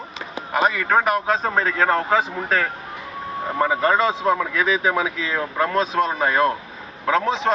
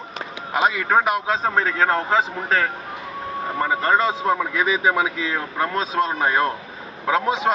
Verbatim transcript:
అలాగే ఇటువంటి అవకాశం మీరు ఏదైనా అవకాశం ఉంటే మన గరుడోత్సవం మనకి ఏదైతే మనకి బ్రహ్మోత్సవాలు ఉన్నాయో బ్రహ్మోత్సవాలు